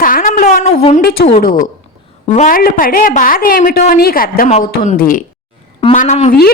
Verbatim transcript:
స్థానంలో నువ్వు ఉండి చూడు, వాళ్ళు పడే బాధ ఏమిటో నీకు అర్థమవుతుంది. మనం